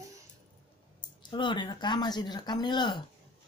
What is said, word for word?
Lo direkam, masih direkam nih lo.